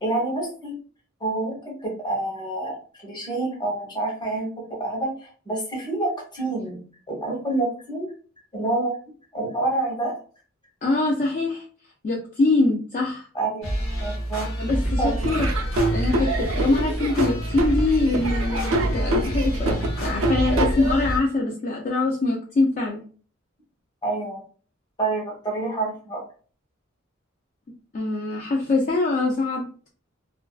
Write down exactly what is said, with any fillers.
يعني بصي، هو ممكن تبقى كليشيه او مش عارفه، يعني ممكن تبقى هبل، بس في يقطين. عارفه اليقطين اللي هو القرع ده؟ اه صحيح، يقطين صح. ايوه بالظبط. بس شطورة. انا كنت اول مرة كنت اليقطين دي تبقى مختلفة. عارفة اسم قرع عسل، بس لا طلع هو اسمه يقطين فعلا. ايوه. طيب اختاري لي حرف بقى. آه حرف سهل ولا صعب؟